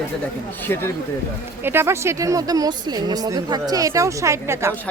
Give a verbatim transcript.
এটা দেখেন সেটের ভিতরে এটা এটা আবার সেটের মধ্যে মসলিনের মধ্যে থাকছে, এটাও ষাট টাকা।